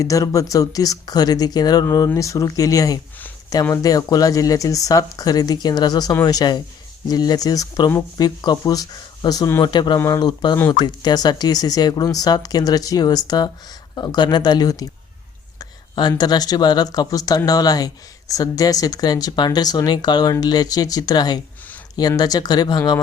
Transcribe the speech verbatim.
विदर्भ चौतीस खरेदी केंद्रावर नोंदणी सुरू केली आहे. त्यामध्ये अकोला जिल्ह्यातील सात खरेदी केंद्राचा समावेश आहे. जिल्ह्यातील प्रमुख पीक कापूस असून मोठ्या प्रमाणात उत्पादन होते. त्यासाठी सी सी आयकडून सात केंद्राची व्यवस्था करण्यात आली होती. आंतरराष्ट्रीय बाजारात कापूस थंडावला आहे. सध्या शेतकऱ्यांचे पांढरे सोने काळवंडल्याचे चित्र आहे. यंदाच्या खरीप हंगामात